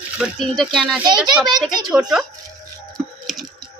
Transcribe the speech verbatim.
তিনটে ক্যান আছে, এটা সব থেকে ছোট।